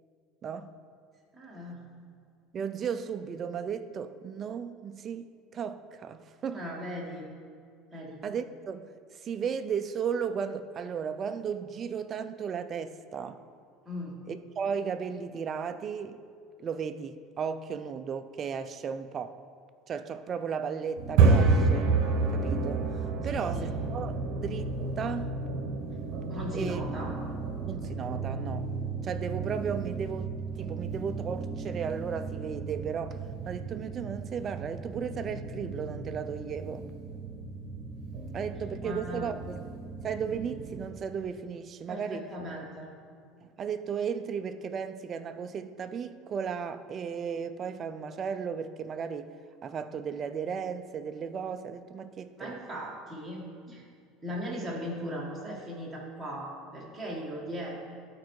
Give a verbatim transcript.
no? Ah, Mio zio subito mi ha detto non si tocca. ah, vedi, vedi. Ha detto si vede solo quando... Allora, quando giro tanto la testa e Mm. ho i capelli tirati, lo vedi a occhio nudo che esce un po'. Cioè, c'ho proprio la palletta che esce, capito? Sì, Però se sì, sto dritta non si e nota. non si nota, no. Cioè, devo proprio, mi devo, tipo, mi devo torcere, allora si vede, però mi ha detto mio zio, ma non se ne parla, ha detto pure sarà il triplo, non te la toglievo. Ha detto perché queste Guarda, cose sai dove inizi, non sai dove finisci. Magari perfettamente. ha detto entri perché pensi che è una cosetta piccola e poi fai un macello perché magari ha fatto delle aderenze, delle cose. Ha detto Ma Mattietto, infatti la mia disavventura non sta finita qua, perché io odiei